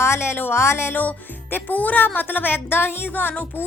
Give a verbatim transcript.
ਆ ਲੈ ਲਓ, ਆ ਲੈ ਲਓ, ਤੇ ਪੂਰਾ ਮਤਲਬ ਇੱਦਾਂ ਹੀ ਤੁਹਾਨੂੰ